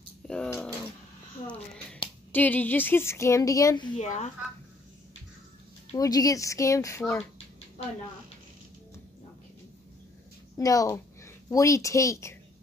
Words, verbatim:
Uh, dude, did you just get scammed again? Yeah. What'd you get scammed for? Oh, no. No, I'm kidding. No. What'd he take?